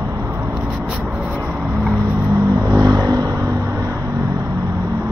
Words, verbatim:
(no speech)